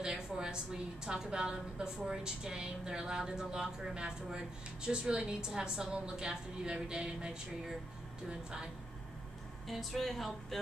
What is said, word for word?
there for us. We talk about them before each game. They're allowed in the locker room afterward. It's just really neat to have someone look after you every day and make sure you're doing fine. And it's really helped build